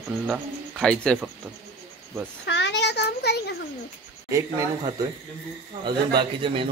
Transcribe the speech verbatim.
आपल्याला खायचंय फक्त बस. एक मेनू खातोय, अजून बाकीचे मेनू